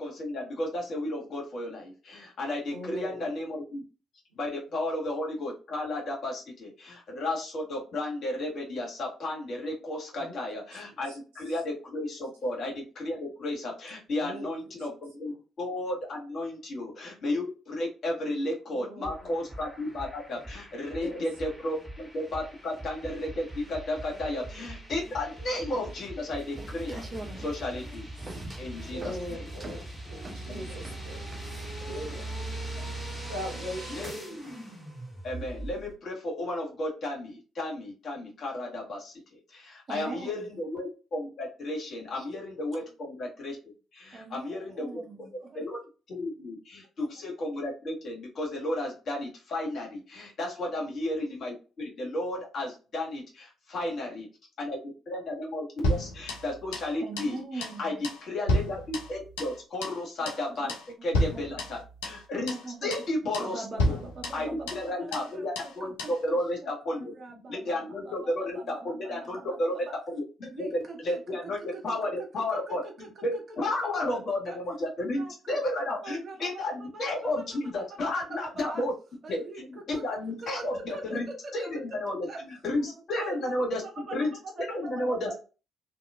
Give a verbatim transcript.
concerning that, because that's the will of God for your life. And I declare in the name of by the power of the Holy God, Kala Dabasite, Rasodo Brande Rebedia, Sapande Rekos Kataya. I declare the grace of God. I declare the grace of the anointing of God. God anoint you. May you break every record. Marcos Katibarata, Rede de Pro, the Batukatanda Rekataya. In the name of Jesus, I declare, so shall it be. In Jesus' name. Amen. Let me pray for woman of God, Tammy, Tammy, Tammy, Karada Basite. I am hearing the word congratulation. I'm hearing the word congratulation. I'm hearing the word congratulation. The Lord told me to say congratulations because the Lord has done it finally. That's what I'm hearing in my spirit. The Lord has done it finally. And I declare in the name of Jesus that so shall it be. I declare let there be angels. Receive the bonus. I declare right now, let the anointing of the Lord rest upon you. Let the anointing of the Lord rest upon you. Let the anointing of the Lord rest upon you. Let the anointing, the power, the power of God, the power of God, the name of Jesus. Receive it right now. In the name of Jesus. In the name of Jesus. Receive it in the name of Jesus. Receive it in the name of Jesus. Receive it in the name of Jesus.